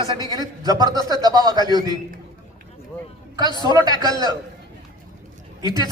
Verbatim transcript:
साठी गेली, जबरदस्त दबावाखाली होती. काल सोलो टॅकल इथे